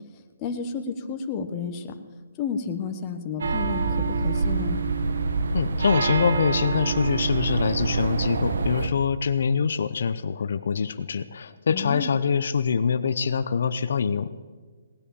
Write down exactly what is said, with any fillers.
但是数据出处我不认识啊，这种情况下怎么判断可不可信呢？嗯，这种情况可以先看数据是不是来自权威机构，比如说知名研究所、政府或者国际组织，再查一查哦，这些数据有没有被其他可靠渠道引用。